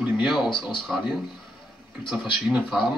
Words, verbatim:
Polymer aus Australien. Gibt es in verschiedenen Farben.